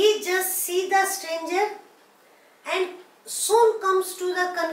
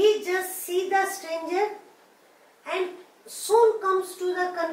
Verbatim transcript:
He just see the stranger and soon comes to the conclusion